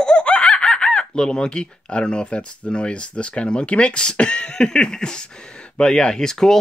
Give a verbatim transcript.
little monkey. I don't know if that's the noise this kind of monkey makes. But yeah, he's cool.